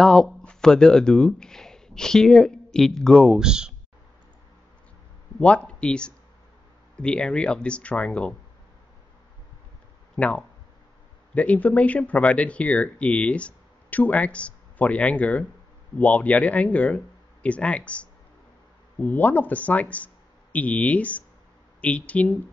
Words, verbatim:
Without further ado, here it goes. What is the area of this triangle? Now, the information provided here is two x for the angle, while the other angle is x. One of the sides is eighteen